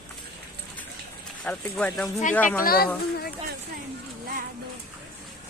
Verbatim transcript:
કાર્તિકભાઈ તમે શું કહેવા માંગો છો?